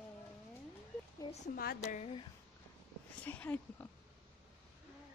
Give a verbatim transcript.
And here's mother. Say hi, Mom.